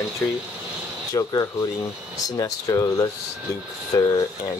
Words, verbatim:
Entry, Joker holding Sinestro, Lex Luthor, and